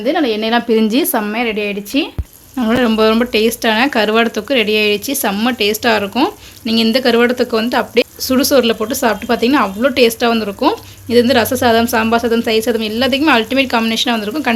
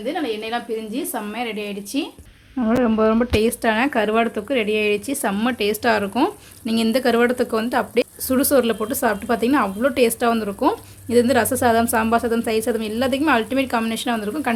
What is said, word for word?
வந்து நல்ல எண்ணெயெல்லாம் பிரிஞ்சு செம்மையாக ரெடி ஆகிடுச்சு. அதோட ரொம்ப ரொம்ப டேஸ்ட்டான கருவாடு தொக்கு ரெடி ஆகிடுச்சு. செம்ம டேஸ்ட்டாக இருக்கும். நீங்கள் இந்த கருவாடு தொக்கு வந்து அப்படியே சுடுசோரில் போட்டு சாப்பிட்டு பார்த்தீங்கன்னா அவ்வளோ டேஸ்ட்டாக வந்துருக்கும். இது வந்து ரச சாதம், சாம்பார் சாதம், தயிர் சாதம் எல்லாத்துக்குமே அல்டிமேட் காம்பினேஷனாக வந்திருக்கும்.